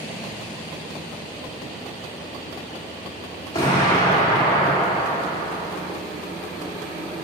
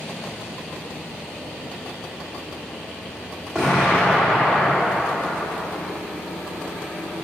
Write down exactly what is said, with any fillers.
(no speech)